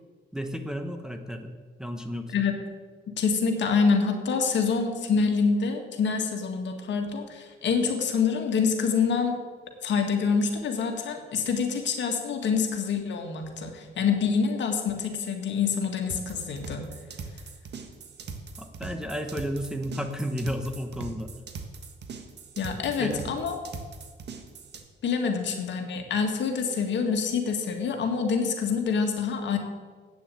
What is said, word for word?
Destek veren de o karakterdi. Yanlışım yoksa. Evet, kesinlikle aynen. Hatta sezon finalinde, final sezonunda pardon, en çok sanırım deniz kızından fayda görmüştü ve zaten istediği tek şey aslında o deniz kızıyla olmaktı. Yani Bee'nin de aslında tek sevdiği insan o deniz kızıydı. Bence Alfa ile Lucy'nin hakkın değil o, o konuda. Ya evet Benim... ama bilemedim şimdi, hani Elfo'yu da seviyor, Lucy'yi de seviyor ama o deniz kızını biraz daha